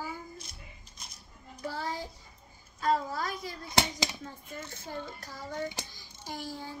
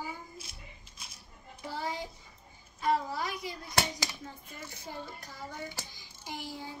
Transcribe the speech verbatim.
Um, but I like it because it's my third favorite color, and